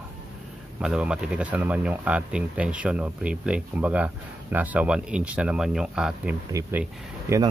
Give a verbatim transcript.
Malaba matitigas na naman yung ating tension o free play. Kumbaga nasa one inch na naman yung ating free play. Yan ang